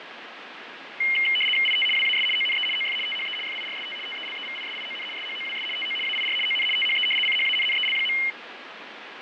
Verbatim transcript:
(no speech)